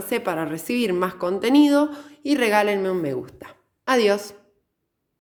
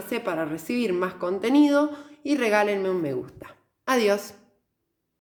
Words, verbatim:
para recibir más contenido y regálenme un me gusta. Adiós.